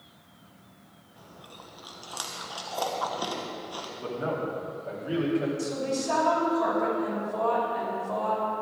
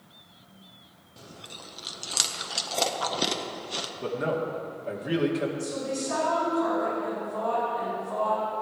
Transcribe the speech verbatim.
But no, I really can... So they sat on the carpet and thought and thought